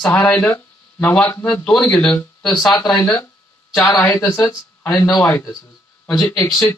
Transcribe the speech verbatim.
सहा राहिलं, नवातनं दोन गेलं तर सात राहिलं, चार आहे तसंच आणि नऊ आहे तसंच, म्हणजे एकशे